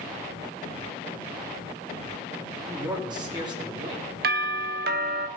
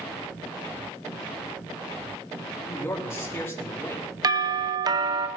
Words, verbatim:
New York was scarcely awake.